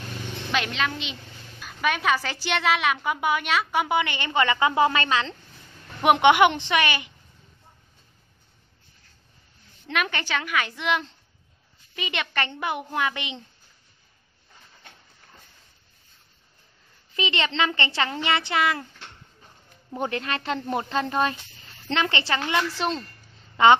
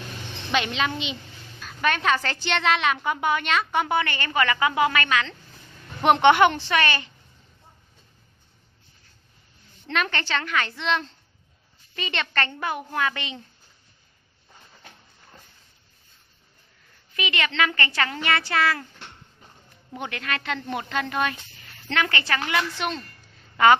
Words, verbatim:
bảy mươi lăm nghìn. Và em Thảo sẽ chia ra làm combo nhá. Combo này em gọi là combo may mắn, gồm có hồng xòe, năm cái trắng hải dương, phi điệp cánh bầu hòa bình, phi điệp năm cánh trắng Nha Trang, một đến hai thân, một thân thôi, năm cái trắng Lâm Sung. Đó,